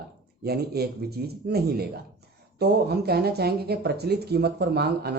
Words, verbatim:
यानी एक भी चीज नहीं लेगा। तो हम कहना चाहेंगे कि प्रचलित कीमत पर मांग